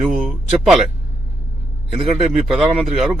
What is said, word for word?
నువ్వు చెప్పాలి. ఎందుకంటే మీ ప్రధానమంత్రి గారు